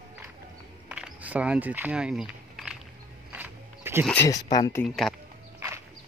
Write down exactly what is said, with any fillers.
Selanjutnya ini bikin jas ban tingkat.